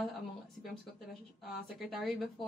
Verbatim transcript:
I'm a C P M Secretary before.